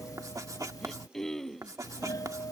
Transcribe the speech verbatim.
(no speech)